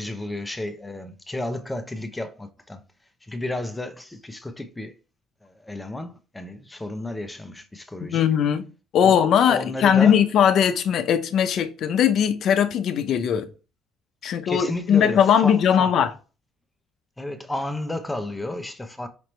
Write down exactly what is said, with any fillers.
buluyor şey e, kiralık katillik yapmaktan. Çünkü biraz da psikotik bir e, eleman. Yani sorunlar yaşamış Hı psikolojik. hı. O ama Onları kendini da ifade etme etme şeklinde bir terapi gibi geliyor. Çünkü o kesinlikle içinde öyle. kalan bir Fa, fa, canavar. evet anında kalıyor. İşte farklı